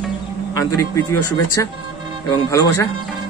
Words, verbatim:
আন্তরিক প্রীতি ও শুভেচ্ছা এবং ভালোবাসা।